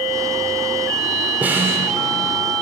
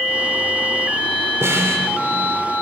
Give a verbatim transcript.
(no speech)